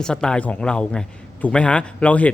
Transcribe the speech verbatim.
สไตล์ของเราไงถูกไหมฮะเราเห็น